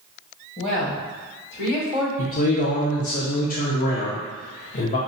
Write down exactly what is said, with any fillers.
Well, three or four... He played on and suddenly turned around, and by